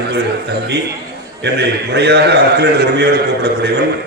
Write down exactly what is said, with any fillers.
தம்பி என்னை முறையாக அங்கிள் உரிமையோடு கூப்பிடக்கூடியவன்.